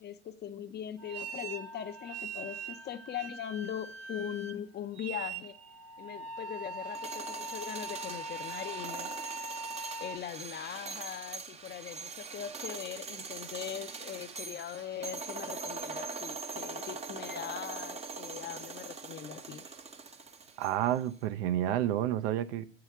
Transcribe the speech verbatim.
Es que estoy muy bien, te iba a preguntar, es que lo que pasa es que estoy planeando un, un viaje, y me- pues desde hace rato tengo muchas ganas de conocer Nariño, eh, las lajas y por allá hay muchas cosas que ver, entonces eh, quería ver qué me recomiendas tú, qué tips me das, eh, a dónde me recomiendas ir. Ah, súper genial, ¿no? No sabía que